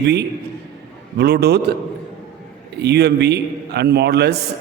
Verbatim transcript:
Bluetooth, U M B and modulus